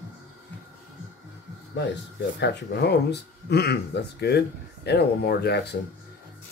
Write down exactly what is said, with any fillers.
Nice. We got Patrick Mahomes. That's good. And a Lamar Jackson.